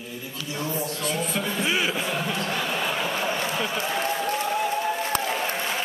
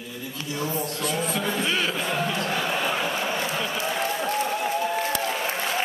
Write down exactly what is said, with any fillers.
les vidéos ensemble.